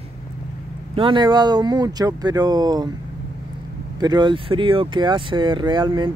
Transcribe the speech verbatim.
No ha nevado mucho, pero, pero el frío que hace realmente